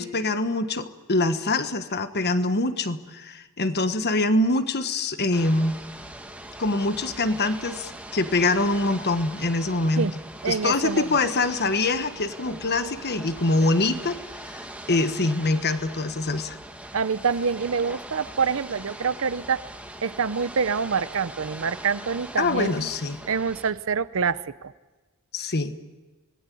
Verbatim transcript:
pegaron mucho, la salsa estaba pegando mucho. Entonces habían muchos, eh, como muchos cantantes que pegaron un montón en ese momento. Sí, pues todo ese momento. Tipo de salsa vieja que es como clásica y, y como bonita, eh, sí, me encanta toda esa salsa. A mí también, y me gusta, por ejemplo, yo creo que ahorita está muy pegado Marc Anthony. Marc Anthony también ah, bueno, sí. es un salsero clásico. Sí.